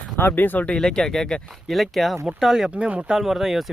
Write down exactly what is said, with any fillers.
அப்படின்னு சொல்லிட்டு இலக்கியா கேட்க, இலக்கியா முட்டாள் எப்பவுமே முட்டாள் மாதிரி தான் யோசிப்பேன்.